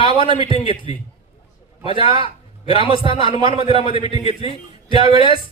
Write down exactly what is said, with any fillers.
गावानं मीटिंग घेतली, माझ्या ग्रामस्थांना हनुमान मंदिरामध्ये मीटिंग घेतली, त्यावेळेस